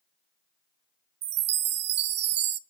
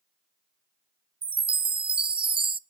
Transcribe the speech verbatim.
(no speech)